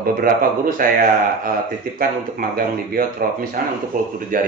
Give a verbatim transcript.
Beberapa guru saya uh, titipkan untuk magang di Biotrop, misalnya untuk kultur jaring.